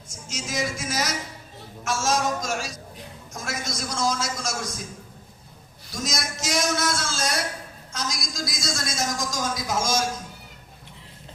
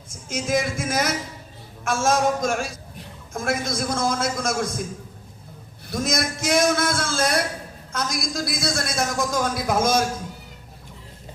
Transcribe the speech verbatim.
ঈদের দিনে আল্লাহ রাব্বুল আলামিন, আমরা কিন্তু জীবনে অনেক গুনাহ করছি, দুনিয়ার কেউ না জানলে আমি কিন্তু নিজে জানি আমি কত ভালো আর কি।